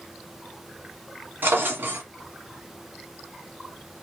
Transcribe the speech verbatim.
(no speech)